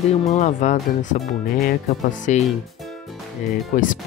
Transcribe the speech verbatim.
Dei uma lavada nessa boneca, passei é, com a